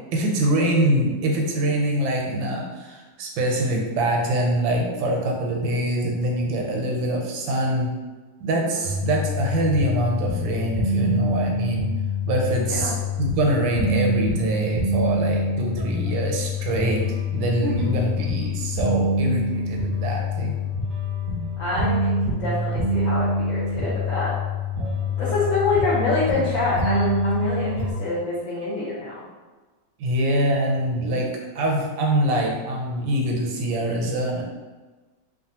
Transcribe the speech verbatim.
if it's rain, if it's raining like in a specific pattern, like for a couple of days, and then you get a little bit of sun, that's that's a healthy amount of rain, if you know what I mean. But if Yeah. it's gonna rain every day for like two, three years straight, then you're gonna be so irritated with that thing. I can definitely see how I'd be irritated with that. This has been like a really good chat. I'm I'm really interested in visiting India now. Yeah, and like I've I'm like I'm eager to see Arizona.